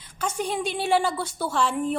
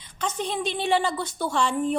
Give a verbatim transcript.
Kasi hindi nila nagustuhan yung